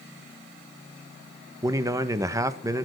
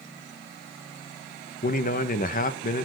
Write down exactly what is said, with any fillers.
twenty-nine and a half minutes.